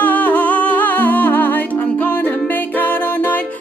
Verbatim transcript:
I'm gonna make out all night.